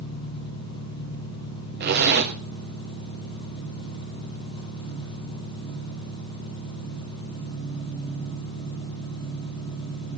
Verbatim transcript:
(no speech)